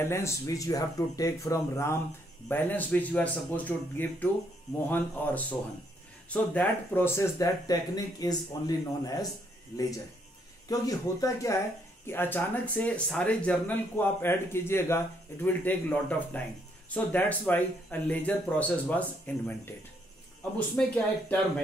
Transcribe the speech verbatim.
balance which you have to take from Ram, balance which you are supposed to give to Mohan or Sohan. So that process, that technique is only known as laser. क्योंकि होता क्या है कि अचानक से सारे journal को आप ऐड कीजिएगा, it will take lot of time. So that's why a ledger process was invented. अब उसमें क्या एक टर्म है